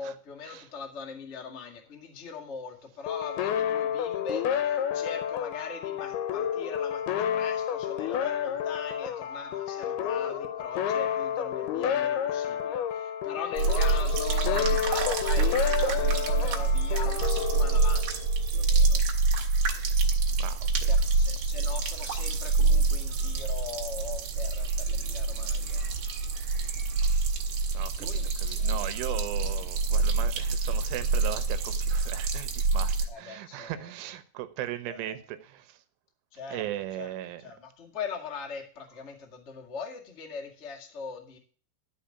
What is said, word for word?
più o meno tutta la zona Emilia-Romagna, quindi giro molto, però avendo due bimbe cerco magari di partire la mattina presto, sono in montagna e tornare a sera tardi, però cerco di dormire il meno possibile. Però nel caso diciamo fai via una settimana avanti più o meno. Wow. Se, se no sono sempre comunque in giro per, per l'Emilia Romagna. No, ho capito, ho capito. No, io guarda, ma sono sempre davanti al computer di smart. Eh beh, certo. Perennemente. Certo, e... certo, certo. Ma tu puoi lavorare praticamente da dove vuoi o ti viene richiesto di